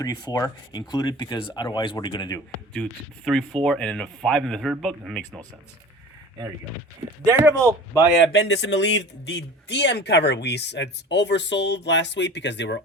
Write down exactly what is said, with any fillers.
three four included, because otherwise what are you going to do? Do three four and then a five in the third book? That makes no sense. There you go. Daredevil by uh, Bendis and Malieve. The D M cover, we it's oversold last week because they were